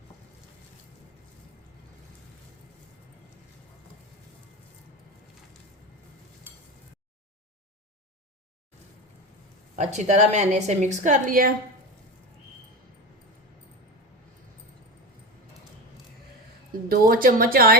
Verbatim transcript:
अच्छी तरह मैंने इसे मिक्स कर लिया है। दो चम्मच चाय